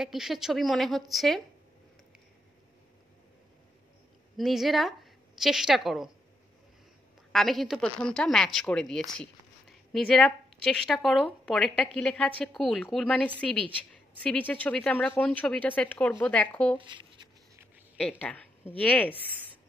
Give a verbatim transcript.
এটা কিসের ছবি মনে হচ্ছে? নিজেরা চেষ্টা করো। আমি কিন্তু প্রথমটা ম্যাচ করে দিয়েছি। নিজেরা চেষ্টা করো, পরেরটা কি লেখা আছে? কুল। কুল মানে সি বিচ। সি বিচের ছবিতে আমরা কোন ছবিটা সেট করব? দেখো এটা। ইয়েস,